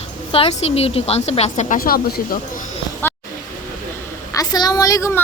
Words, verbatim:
ফার্সি beauty concept রাস্তার পাশে অবস্থিত। আসসালামু আলাইকুম